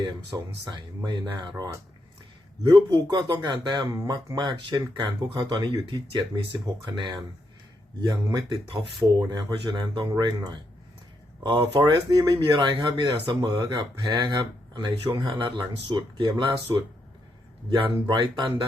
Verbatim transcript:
เกมสงสัยไม่น่ารอดลิเวอร์พูลก็ต้องการแต้มมากๆเช่นกันพวกเขาตอนนี้อยู่ที่เจ็ดมีสิบหกคะแนนยังไม่ติดท็อปโฟร์นะเพราะฉะนั้นต้องเร่งหน่อยเอ่อ Forest นี่ไม่มีอะไรครับมีแต่เสมอกับแพ้ครับในช่วงห้านัดหลังสุดเกมล่าสุดยันไบรตันได้